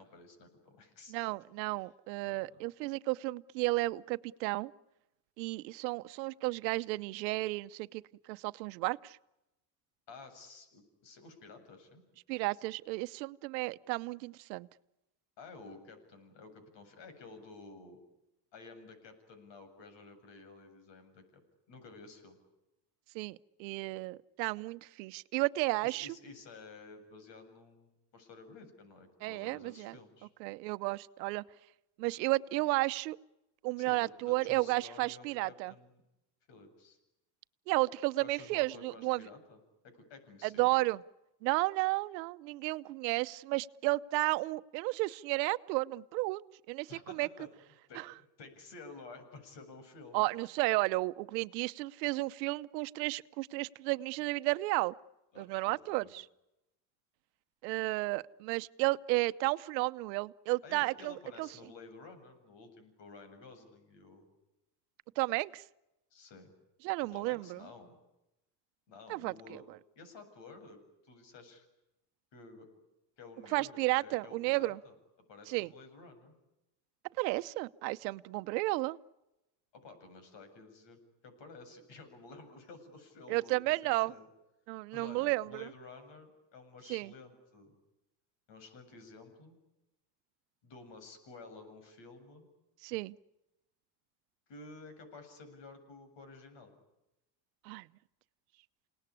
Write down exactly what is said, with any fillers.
Não, para isso não é com o Tom Hanks. Não, não. Uh, ele fez aquele filme que ele é o capitão e, e são, são aqueles gajos da Nigéria, não sei o que, que assaltam os barcos. Ah, se, se, os piratas, sim. Os piratas. Esse filme também está muito interessante. Ah, é o Captain, é o Capitão... É aquele do I am the Captain now, que o gajo olha para ele e diz I am the Captain. Nunca vi esse filme. Sim, está muito fixe. Eu até acho... Isso, isso é baseado numa história verídica, não é? É, é baseado. Ok, eu gosto. Olha, mas eu, eu acho o melhor sim, ator é o gajo que faz pirata. E há outro que ele também fez. Do, do avi... é, é Adoro. Não, não, não. Ninguém o conhece, mas ele está um... Eu não sei se o senhor é ator, não me perguntes. Eu nem sei como é que... tem, tem que ser, não é? Para ser um filme. Oh, não sei, olha, o, o Clint Eastwood fez um filme com os três, com os três protagonistas da vida real. Eles não eram atores. Uh, mas ele está é, um fenómeno, ele. Ele está... Aquele, ele aquele... no Blade Runner, no último com o Ryan Gosling e o... O Tom Hanks? Sim. Já não o me Tom lembro. Hanks, não. Não. Está a falar de quê agora? Esse ator... Tu disseste que, que é o, o que faz de pirata, é, é o, o negro? Pirata, aparece sim. No Blade Runner. Aparece? Ah, isso é muito bom para ele. Opa, pelo menos está aqui a dizer que aparece. Eu não me lembro dele no filme. Eu também não. Não, não me lembro. Blade Runner é, uma excelente, é um excelente exemplo de uma sequela de um filme sim. Que é capaz de ser melhor que o, que o original. Ai,